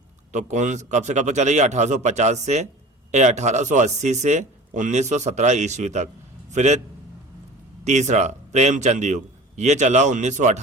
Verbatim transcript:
तो कौन कब से कब तक चलेगी, अठारह सौ पचास से या अठारह सौ अस्सी से उन्नीस सौ सत्रह ईस्वी तक। फिर तीसरा प्रेमचंद युग, ये चला उन्नीस सौ